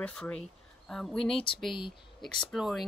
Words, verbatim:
periphery. Um, we need to be exploring